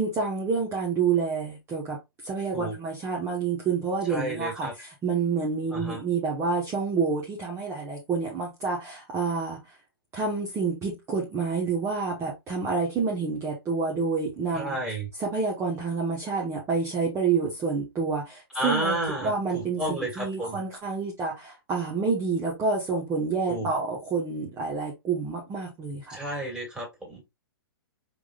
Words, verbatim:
จริงจังเรื่องการดูแลเกี่ยวกับทรัพยากรธรรมชาติมากยิ่งขึ้น เพราะว่าใเชดี๋่ยวนี้อะค่ะ เลยครับ มันเหมือนมี ม อะฮะ มีแบบว่าช่องโหว่ที่ทำให้หลาย ๆ คนเนี่ยมักจะ อ่า ทำสิ่งผิดกฎหมาย หรือว่าแบบทำอะไรที่มันเห็นแก่ตัว โดยนใช่ ำทรัพยากรทางธรรมชาติเนี่ยไปใช้ประโยชน์ส่วนตัว อซา ึ่งเราคิดว่ามัถนูกต้องเลยเป็นสิ่งทครัีบ่ผม ค่อนข้างที่จะ อ่า ไม่ดี แล้วก็ส่งผลแย่ถูก ต่อคนหลาย ๆ กลุ่มมาก ๆ เลยค่ใชะ ่เลยครับผม